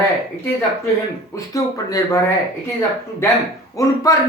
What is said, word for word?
है, it is up to him, उसके ऊपर निर्भर है, it is up to them, उन पर